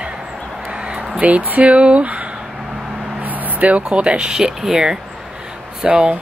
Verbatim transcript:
Day two. Still cold as shit here. So